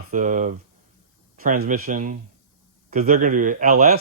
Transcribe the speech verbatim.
the transmission, because they're going to do L S